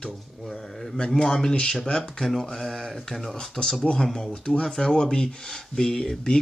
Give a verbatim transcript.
مجموعة من الشباب كانوا كانوا اغتصبوها وموتوها، فهو بي بي